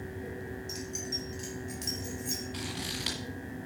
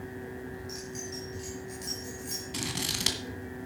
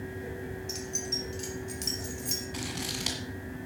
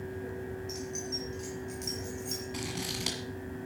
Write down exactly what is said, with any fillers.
(no speech)